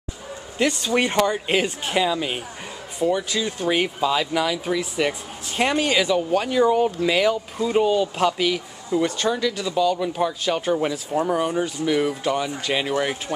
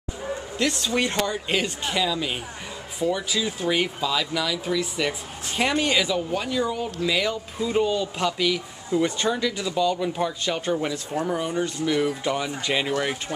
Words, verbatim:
This sweetheart is Cammy. four two three, five nine three six. Cammy is a one-year-old male poodle puppy who was turned into the Baldwin Park shelter when his former owners moved on January twentieth.